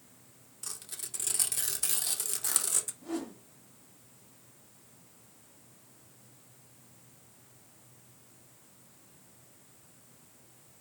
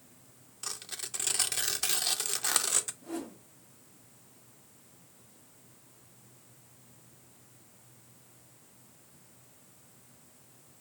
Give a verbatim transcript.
(no speech)